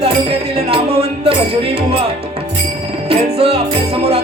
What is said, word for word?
तालुक्यातील नामवंत भजोरी बुवा यांचं आपल्या समोर